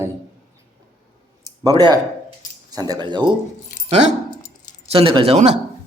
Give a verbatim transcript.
नाही बाबड्या संध्याकाळी जाऊ हां संध्याकाळी जाऊ ना